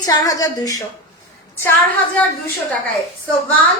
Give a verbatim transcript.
চার হাজার দুইশো চার হাজার দুইশো টাকায়। So one